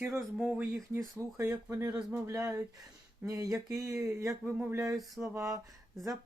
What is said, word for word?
ці розмови їхні слухай, як вони розмовляють, які, як вимовляють слова,